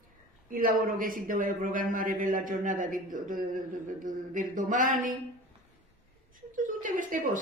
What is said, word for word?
il lavoro che si deve programmare per la giornata di, del domani, tutte queste cose.